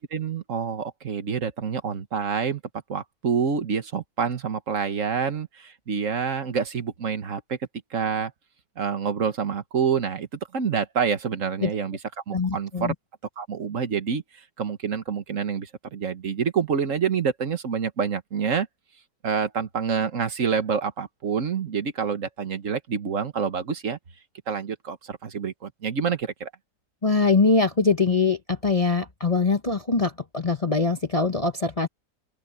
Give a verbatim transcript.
Mikirin oh, oke, dia datangnya on time, tepat waktu, dia sopan sama pelayan, dia nggak sibuk main H P ketika, eee, ngobrol sama aku. Nah, itu tuh kan data ya sebenarnya yang Betul bisa kamu convert betul. atau kamu ubah jadi kemungkinan-kemungkinan yang bisa terjadi. Jadi kumpulin aja nih datanya sebanyak-banyaknya, eee, tanpa nge ngasih label apapun. Jadi kalau datanya jelek dibuang, kalau bagus ya kita lanjut ke observasi berikutnya. Gimana kira-kira? Wah, ini aku jadi, apa ya, awalnya tuh aku nggak kep nggak kebayang sih, Kak, untuk observasi